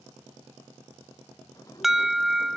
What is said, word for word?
(no speech)